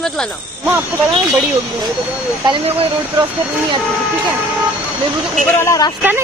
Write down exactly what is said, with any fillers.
मत लाना। मैं आपको पता मैं बड़ी होगी, पहले मेरे को रोड क्रॉस करनी नहीं आती थी, ठीक है। मेरे को ऊपर वाला रास्ता है ना